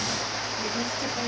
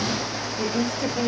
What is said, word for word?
It used to be